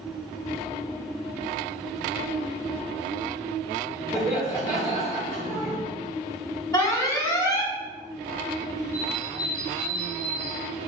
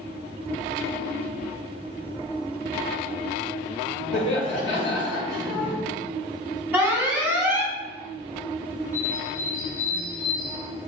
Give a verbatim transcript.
(no speech)